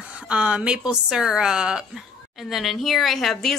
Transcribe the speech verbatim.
uh, maple syrup. And then in here I have these